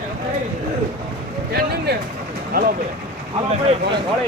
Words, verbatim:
હાલો ભાઈ હાલો ભાઈ